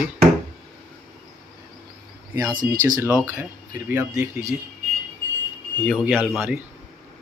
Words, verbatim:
यहाँ से नीचे से लॉक है, फिर भी आप देख लीजिए। ये हो गया अलमारी।